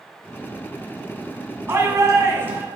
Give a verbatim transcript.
Are you ready?